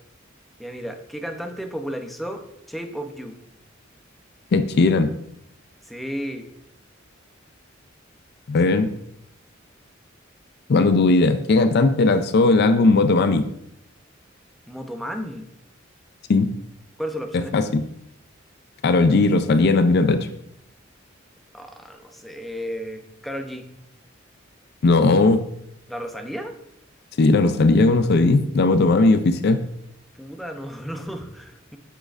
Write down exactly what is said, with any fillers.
Ya mira, ¿qué cantante popularizó Shape of You? Ed Sheeran. Sí. A ver, tomando tu idea. ¿Qué cantante lanzó el álbum Motomami? Motomami. Sí, ¿Cuáles son las es opciones? fácil. Karol G, Rosalía, Nati Tacho. Ah, no sé. Karol G. No. ¿La Rosalía? Sí, la Rosalía, ¿cómo soy? La Motomami oficial. Puta, no, no.